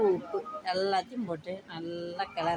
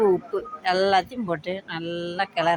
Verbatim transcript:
உப்பு எல்லாத்தையும் போட்டு நல்லா கிளற